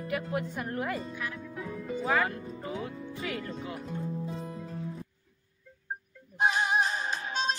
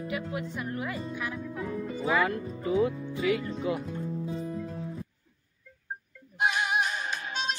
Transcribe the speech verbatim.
Take position dulu ya. One, two, three, go.